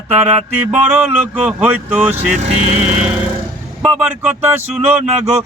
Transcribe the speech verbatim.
রাতারাতি বড় লোক হইতো সেটি। বাবার কথা শুনো না গো